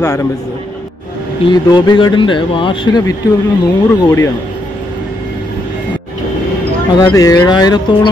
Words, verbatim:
ആരംഭിച്ചത്. ഈ ധോബിഗഡിൻ്റെ വാർഷിക വിറ്റുവരവ് നൂറ് കോടിയാണ്. അതായത് ഏഴായിരത്തോളം